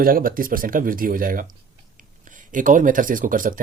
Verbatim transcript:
हो जाएगा, बत्तीस परसेंट का वृद्धि हो जाएगा। एक और मेथड से इसको कर सकते हैं।